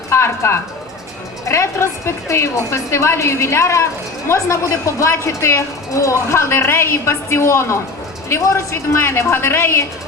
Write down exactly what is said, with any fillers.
Арка. Ретроспективу фестивалю ювіляра можна буде побачити у галереї Бастіону. Ліворуч від мене в галереї